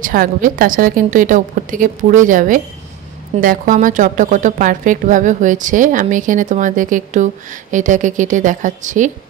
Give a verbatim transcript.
থাকবে, তাছাড়া কিন্তু এটা উপর থেকে পুড়ে যাবে। দেখো আমার চপটা কত পারফেক্টভাবে হয়েছে। আমি এখানে তোমাদেরকে একটু এটাকে কেটে দেখাচ্ছি।